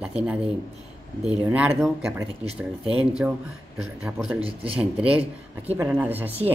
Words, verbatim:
La cena de, de Leonardo, que aparece Cristo en el centro, los apóstoles de tres en tres. Aquí para nada es así.